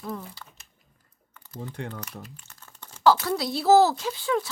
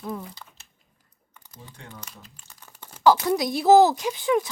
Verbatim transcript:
응. 원투에 나왔던. 아 근데 이거 캡슐